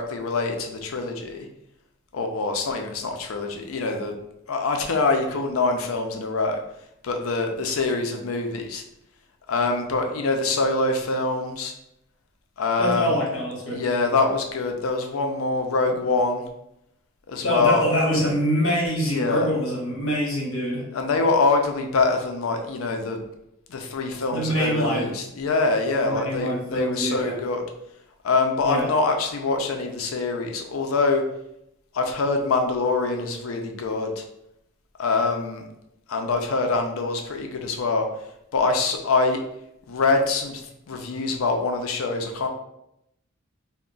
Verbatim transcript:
related to the trilogy, or well, it's not even it's not a trilogy. You know, the I, I don't know how you call nine films in a row, but the the series of movies. Um, but you know the solo films. Um, oh, like that was good. Yeah, that was good. There was one more, Rogue One, as no, well. That, that was amazing. Yeah. Rogue One was amazing, dude. And they were arguably better than like you know the the three films. The main lines. Yeah, yeah, the like they they were so yeah. good. Um, but yeah. I've not actually watched any of the series, although I've heard Mandalorian is really good, um, and I've heard Andor's pretty good as well. But I, I read some reviews about one of the shows, I can't